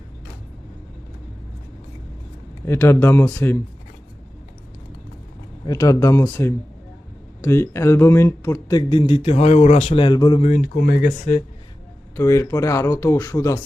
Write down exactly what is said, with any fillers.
এটার দামও সেম, এটার দামও সেম। তো এই অ্যালবুমিন প্রত্যেক দিন দিতে হয়, ওর আসলে অ্যালবুমিন কমে গেছে। তো এরপরে আরও তো ওষুধ আছে।